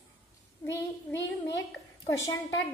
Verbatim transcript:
We will make question tag